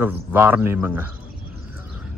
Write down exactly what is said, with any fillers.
waarnemingen.